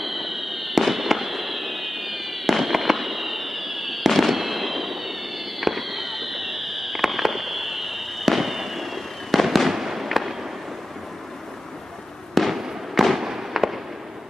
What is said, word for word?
(no speech)